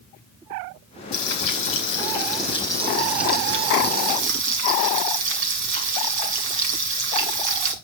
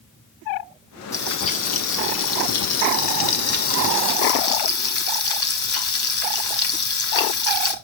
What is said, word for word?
(no speech)